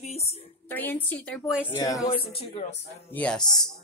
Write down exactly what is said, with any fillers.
Three and two. Three boys, two yeah. girls. Three boys and two girls. Yes.